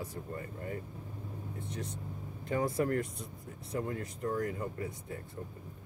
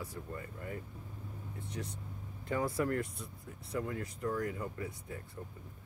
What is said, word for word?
positive way, right? It's just telling some of your someone your story and hoping it sticks, hoping